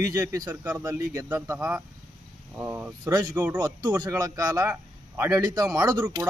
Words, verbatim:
BJP ಸರ್ಕಾರದಲ್ಲಿ ಗೆದ್ದಂತಹ ಸುರೇಶ್ ಗೌಡರು ಹತ್ತು ವರ್ಷಗಳ ಕಾಲ ಆಡಳಿತ ಮಾಡಿದ್ರು ಕೂಡ